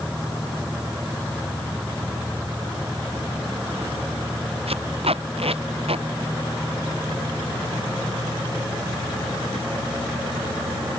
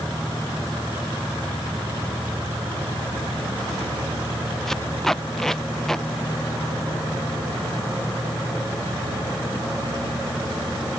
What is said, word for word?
(no speech)